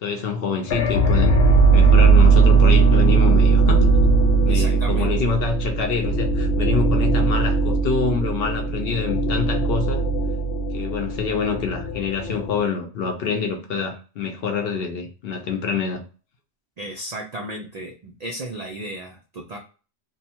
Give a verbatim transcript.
todavía son jovencitos y pueden mejorarnos. Nosotros por ahí venimos medio, medio como le decimos acá, chacareros, o sea, venimos con estas malas costumbres, mal aprendido en tantas cosas, que bueno, sería bueno que la generación joven lo, lo aprenda y lo pueda mejorar desde una temprana edad. Exactamente, esa es la idea total.